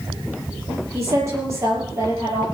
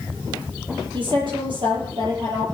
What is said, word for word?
He said to himself that it had all